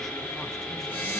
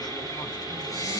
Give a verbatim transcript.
(no speech)